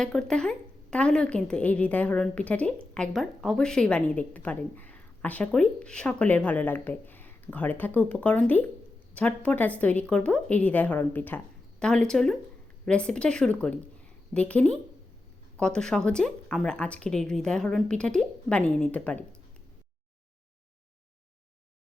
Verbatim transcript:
করতে হয় তাহলেও কিন্তু এই হৃদয়হরণ পিঠাটি একবার অবশ্যই বানিয়ে দেখতে পারেন। আশা করি সকলের ভালো লাগবে। ঘরে থাকা উপকরণ দিয়ে ঝটপট আজ তৈরি করব এই হৃদয়হরণ পিঠা। তাহলে চলুন রেসিপিটা শুরু করি। দেখে নিই কত সহজে আমরা আজকের এই হৃদয়হরণ পিঠাটি বানিয়ে নিতে পারি।